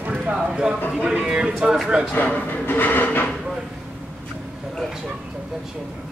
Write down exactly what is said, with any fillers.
Good. As you get in the air, toes stretched out. Tuck that chin. Tuck that chin.